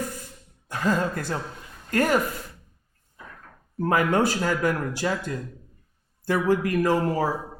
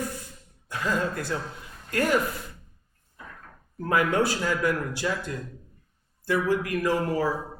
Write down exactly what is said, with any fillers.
okay, so if my motion had been rejected, there would be no more